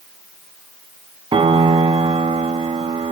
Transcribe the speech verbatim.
(no speech)